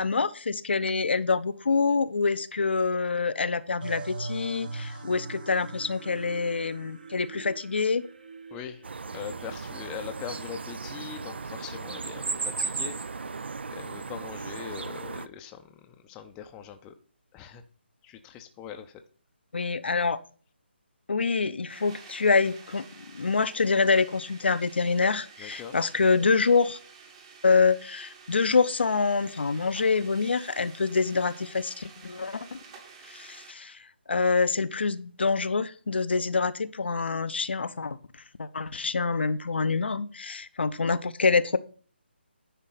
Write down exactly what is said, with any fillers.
amorphe? Est-ce qu'elle est elle dort beaucoup ou est-ce que elle a perdu l'appétit? Ou est-ce que tu as l'impression qu'elle est, mmh, qu'elle est plus fatiguée? Oui, elle a perdu, elle a perdu l'appétit, donc forcément elle est un peu fatiguée. Elle veut pas manger, euh, ça, me- ça me dérange un peu. Je suis triste pour elle en fait. Oui, alors oui, il faut que tu ailles. con- Moi, je te dirais d'aller consulter un vétérinaire D'accord? parce que deux jours, euh, deux jours sans, enfin, manger et vomir, elle peut se déshydrater facilement. Euh, c'est le plus dangereux de se déshydrater pour un chien, enfin pour un chien, même pour un humain, hein. Enfin pour n'importe quel être